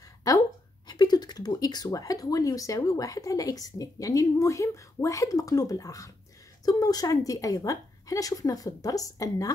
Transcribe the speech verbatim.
او حبيتوا تكتبوا اكس واحد هو اللي يساوي واحد على اكس اثنين، يعني المهم واحد مقلوب الاخر. ثم واش عندي ايضا، حنا شفنا في الدرس ان